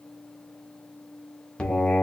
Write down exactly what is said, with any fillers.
(no speech)